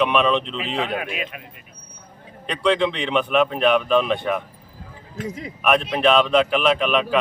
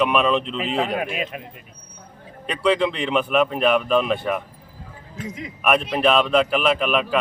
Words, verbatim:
ਕੰਮਾਂ ਨਾਲੋਂ ਜ਼ਰੂਰੀ ਹੋ ਜਾਂਦੇ ਆ। ਇੱਕੋ ਹੀ ਗੰਭੀਰ ਮਸਲਾ ਪੰਜਾਬ ਦਾ ਨਸ਼ਾ। ਅੱਜ ਪੰਜਾਬ ਦਾ ਕੱਲਾ ਕੱਲਾ